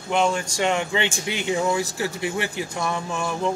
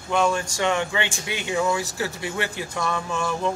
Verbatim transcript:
Well, it's uh, great to be here. Always good to be with you, Tom. Uh, what